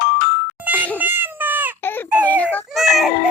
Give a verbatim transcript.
Pwede na